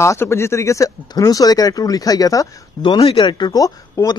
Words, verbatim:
खासतौर पर जिस तरीके से धनुष वाले कैरेक्टर को लिखा गया था, दोनों ही कैरेक्टर को वो मतलब